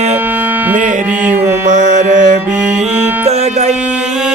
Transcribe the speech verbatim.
मेरी उम्र बीत गई।